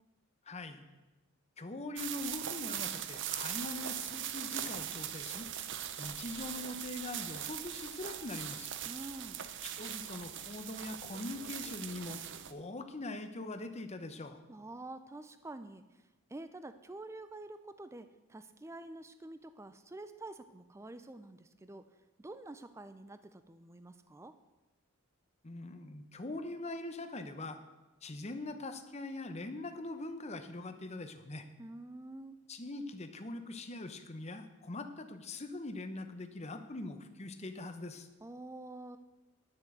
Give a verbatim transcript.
はい。恐竜の動きに合わせて買い物や通勤時間を調整し、日常の予定が予測しづらくなります。うん。人々の行動やコミュニケーションにも大きな影響が出ていたでしょう。ああ、確かに。えーただ恐竜がいることで助け合いの仕組みとかストレス対策も変わりそうなんですけど、どんな社会になってたと思いますか？うん、恐竜がいる社会では、自然な助け合いや連絡の文化が広がっていたでしょううーね。ん。地域で協力し合う仕組みや、困った時すぐに連絡できるアプリも普及していたはずです。ああ、